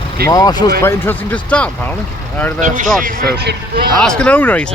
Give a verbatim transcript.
Marshall's quite interesting to start, apparently. Out of their starters, so ask an owner, he said.